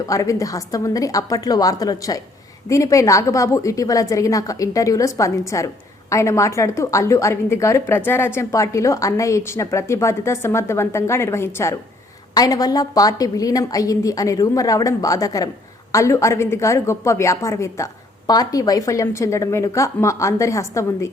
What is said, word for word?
అరవింద్ హస్తం ఉందని అప్పట్లో వార్తలు వచ్చాయి. దీనిపై నాగబాబు ఇటీవల జరిగిన ఇంటర్వ్యూలో స్పందించారు. ఆయన మాట్లాడుతూ అల్లు అరవింద్ గారు ప్రజారాజ్యం పార్టీలో అన్నయ్య ఇచ్చిన ప్రతి బాధ్యత సమర్థవంతంగా నిర్వహించారు. ఆయన వల్ల పార్టీ విలీనం అయ్యింది అనే రూమర్ రావడం బాధాకరం. అల్లు అరవింద్ గారు గొప్ప వ్యాపారవేత్త. పార్టీ వైఫల్యం చెందడం వెనుక మా అందరి హస్తం ఉంది.